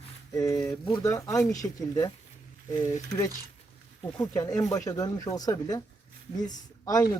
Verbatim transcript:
e, burada aynı şekilde e, süreç hukuken en başa dönmüş olsa bile biz aynı